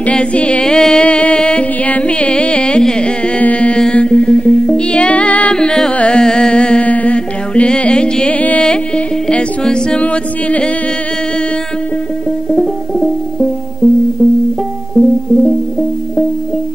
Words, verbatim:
دزيه يميل يمود دولجي اسون سموت سيل